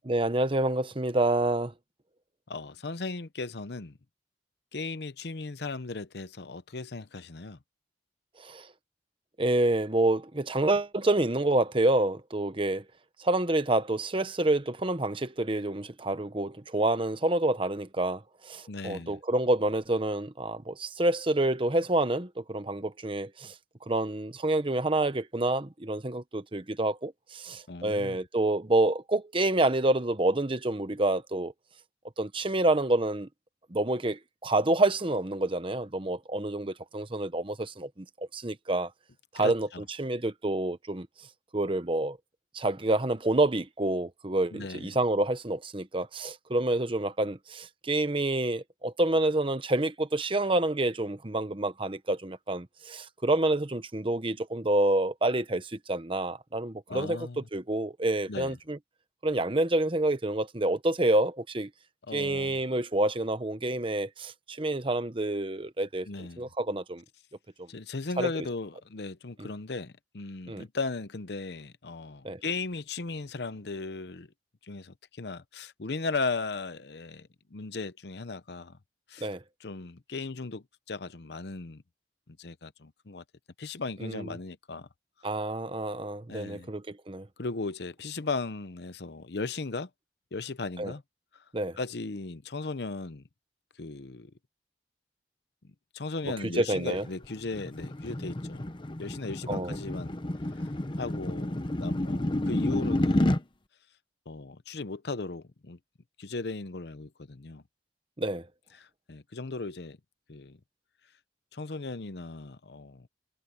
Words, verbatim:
네, 안녕하세요. 반갑습니다. 어 선생님께서는 게임이 취미인 사람들에 대해서 어떻게 생각하시나요? 예, 뭐 이게 장단점이 있는 것 같아요. 또 이게 사람들이 다 또 스트레스를 또 푸는 방식들이 조금씩 다르고 또 좋아하는 선호도가 다르니까 어 또 네. 그런 것 면에서는 아 뭐 '스트레스를 또 해소하는 또 그런 방법 중에 또 그런 성향 중에 하나겠구나.' 이런 생각도 들기도 하고 어. 예 또 뭐 꼭 게임이 아니더라도 뭐든지 좀 우리가 또 어떤 취미라는 거는 너무 이렇게 과도할 수는 없는 거잖아요. 너무 어 어느 정도의 적정선을 넘어설 수는 없 없으니까 다른 어떤 그렇죠. 취미들도 좀 그거를 뭐 자기가 하는 본업이 있고 그걸 인제 네. 이상으로 할 수는 없으니까 그런 면에서 좀 약간 게임이 어떤 면에서는 재밌고 또 시간 가는 게 좀 금방금방 가니까 좀 약간 그런 면에서 좀 '중독이 쪼끔 더 빨리 될 수 있지 않나.'라는 뭐 그런 아. 생각도 들고 예 그냥 네. 좀 그런 양면적인 생각이 드는 것 같은데 어떠세요? 혹시 어. 게임을 좋아하시거나 혹은 게임에 취미인 사람들에 대해서 좀 네. 생각하거나 좀 옆에 좀 제 제 사례도 생각에도 있으신가요? 네 좀 음. 그런데 음 음. 일단은 근데 어 네. 게임이 취미인 사람들 중에서 특히나 우리나라의 문제 중에 하나가 네. 좀 게임 중독자가 좀 많은 문제가 좀 큰 것 같아요. 일단 피시방이 굉장히 음. 많으니까. 아 아아 네네. 예. 그렇겠구나요. 그리고 이제 피시방에서 열 시인가 열 시 예. 반인가 네. 까지 청소년 그 뭐 청소년은 열 규제가 시인가 있나요? 네 규제 네 규제돼 있죠. 열 시나 열 시 어. 반까지만 하고 그다음 그 이후로는 어 출입 못하도록 음 규제되어 있는 걸로 알고 있거든요. 네. 네 그 정도로 이제 그 청소년이나 어